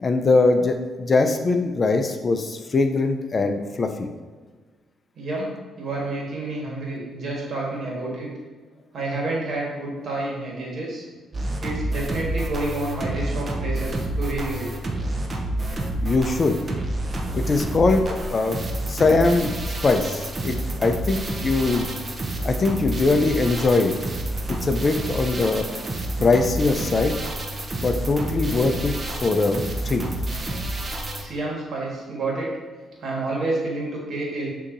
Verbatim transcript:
and the j- jasmine rice was fragrant and fluffy. Yum, you are making me hungry just talking about it. I haven't had good Thai in ages. It's definitely going on my list of places to revisit. You should. It is called uh, Siam Spice. It, I think you, I think you really enjoy it. It's a bit on the pricier side, but totally worth it for a treat. Siam Spice, got it? I am always willing to pay a